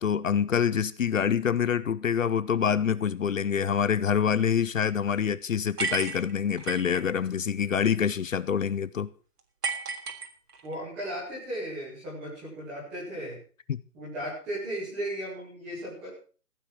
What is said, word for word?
तो अंकल जिसकी गाड़ी का मिरर टूटेगा वो तो बाद में कुछ बोलेंगे, हमारे घर वाले ही शायद हमारी अच्छी से पिटाई कर देंगे पहले, अगर हम किसी की गाड़ी का शीशा तोड़ेंगे तो। वो अंकल आते थे, सब बच्चों को डांटते थे। वो डांटते थे इसलिए कि हम ये सब कर